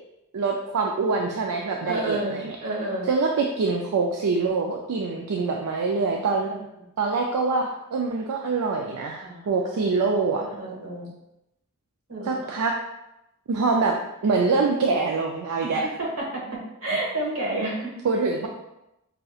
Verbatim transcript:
ลดความอ้วนใช่ไหมแบบไดเออเออเอทอะไรเงี้ยเออเออฉันก็ไปกินโค้กซีโร่ก็กินกินแบบมาเรื่อยๆตอนตอนแรกก็ว่าเออมันก็อร่อยนะโค้กซีโร่เอออ่ะเออเออเอสักอ พักพอแบบเหมือนเริ่มแก่ลงเอาอีกแล้ว เริ่มแก่ยังพูดถึง